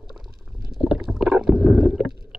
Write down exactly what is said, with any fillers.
(no speech)